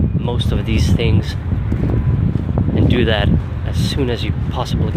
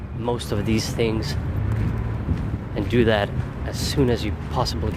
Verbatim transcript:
most of these things and do that as soon as you possibly